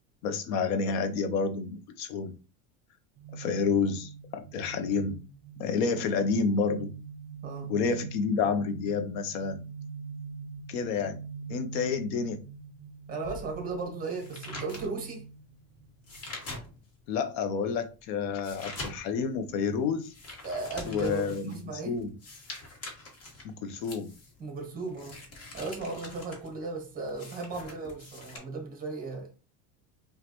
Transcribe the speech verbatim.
بسمع أغاني هادية برضه، أم كلثوم، فيروز، عبد الحليم. ليا في القديم برضه، اه. وليا في الجديد عمرو دياب مثلا، كده يعني. انت ايه الدنيا؟ انا بسمع كل ده برضه زيك، بس انت قلت روسي. لا، بقول لك آه، عبد الحليم وفيروز آه، قبل كده وام بتسمع ايه؟ كلثوم. ام كلثوم. ام كلثوم، اه. انا بسمع برضه شغال كل ده، بس آه، بحب عمرو دياب قوي الصراحه. عمرو دياب بالنسبه لي